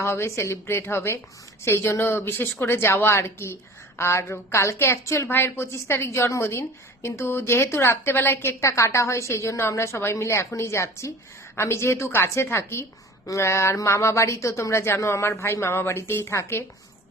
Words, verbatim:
হবে, সেলিব্রেট হবে, সেই জন্য বিশেষ করে যাওয়া আর কি। আর কালকে অ্যাকচুয়াল ভাইয়ের পঁচিশ তারিখ জন্মদিন, কিন্তু যেহেতু রাত্রেবেলায় কেকটা কাটা হয় সেই জন্য আমরা সবাই মিলে এখনই যাচ্ছি। আমি যেহেতু কাছে থাকি, আর মামা বাড়ি তো তোমরা জানো আমার ভাই মামা বাড়িতেই থাকে,